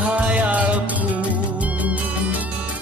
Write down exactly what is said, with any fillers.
hayalku.